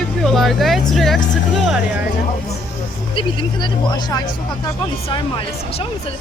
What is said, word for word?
Yapıyorlar. Gayet relax takılıyorlar yani. Bir de bildiğim kadarıyla bu aşağıki sokaklar falan İsrail mahallesiymiş ama mesela